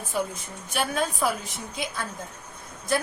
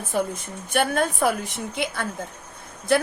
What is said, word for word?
solution, general solution के अंदर